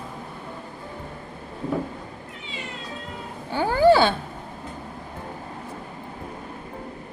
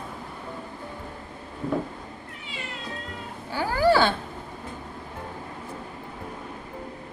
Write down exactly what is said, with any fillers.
เออ